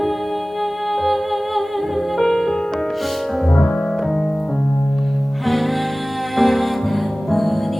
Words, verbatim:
하나뿐인